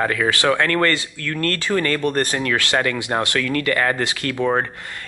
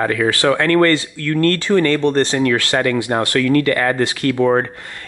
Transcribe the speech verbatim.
out of here. So anyways, you need to enable this in your settings now. So you need to add this keyboard